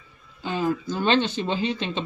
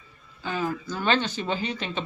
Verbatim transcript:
uh, Namaño si Bahitin